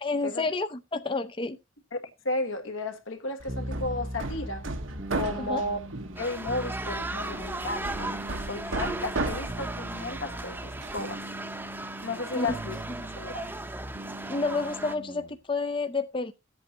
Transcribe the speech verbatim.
¿En que esas, serio? Ok. en serio, y de las películas que son tipo sátira, Ajá. como El Monstruo, me encantan. Total, las he visto quinientas veces, todas. No sé si las has visto. No me gusta mucho ese tipo de, de peli.